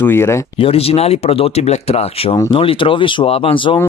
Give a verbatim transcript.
Gli originali prodotti Black Traction non li trovi su Amazon